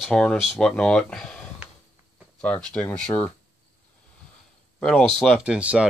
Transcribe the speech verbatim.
harness, whatnot, fire extinguisher. It all slept inside